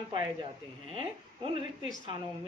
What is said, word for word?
पाए जाते हैं उन रिक्त स्थानों में